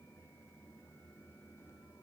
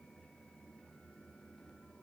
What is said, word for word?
(no speech)